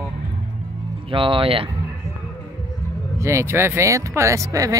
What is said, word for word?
Joia. Gente, o evento, parece que o evento